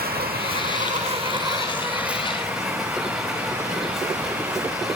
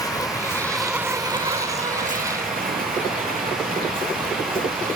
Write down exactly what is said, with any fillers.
(no speech)